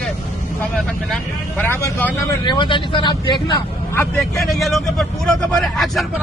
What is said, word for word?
बराबर गवर्नमेंट रेवंत जी सर, आप देखना, आप देखिए नहीं ये लोगों के ऊपर पूरा के ऊपर एक्शन